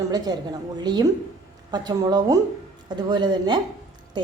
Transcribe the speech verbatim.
നമ്മൾ ചേർക്കണം. ഉള്ളിയും പച്ചമുളകും അതുപോലെ തന്നെ